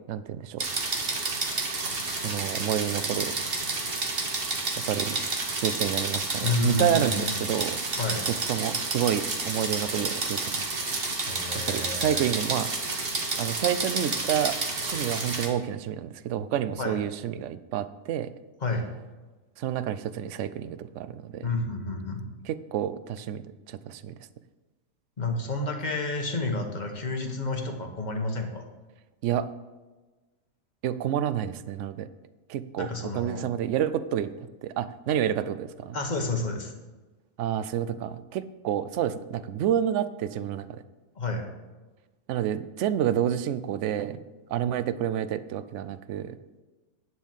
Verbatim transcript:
なんて言うんでしょう、その思い出に残るやっぱり経験になりましたね。にかいあるんですけど、はい、どっちともすごい思い出に残るような経験です。やっぱりサイクリングも、まあ、あの最初に言った趣味は本当に大きな趣味なんですけど、他にもそういう趣味がいっぱいあって、はい、その中の一つにサイクリングとかがあるので、うんうんうん、結構多趣味っちゃ多趣味ですね。なんかそんだけ趣味があったら休日の日とか困りませんか？いや、いや困らないですね。なので結構おかげさまでやることがいっぱいあって、あ、何をやるかってことですか？あ、そうです、そうです、そうです。ああ、そういうことか。結構そうです。なんかブームがあって自分の中で。はい。なので全部が同時進行であれもやりたいこれもやりたいってわけではなく、